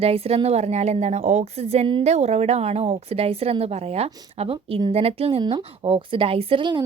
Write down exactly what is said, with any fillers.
Oxidiser എന്ന് പറഞ്ഞാൽ എന്താണ്? ഓക്സിജൻ്റെ ഉറവിടമാണ് ഓക്സിഡൈസർ എന്ന് പറയുക. അപ്പം ഇന്ധനത്തിൽ നിന്നും ഓക്സിഡൈസറിൽ നിന്നും